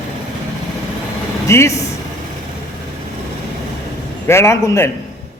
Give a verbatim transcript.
This Velangundan.